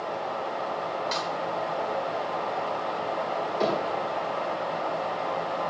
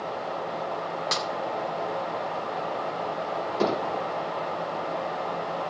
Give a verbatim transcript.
(no speech)